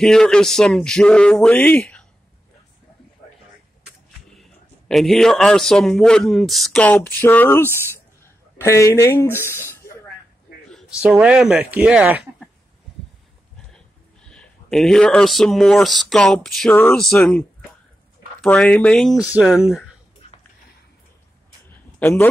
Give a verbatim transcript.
Here is some jewelry. And here are some wooden sculptures, paintings, ceramic, yeah. And here are some more sculptures and framings and and look.